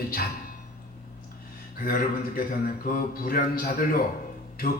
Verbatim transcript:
자, 그래서 여러분들께서는 그 불연자들로 격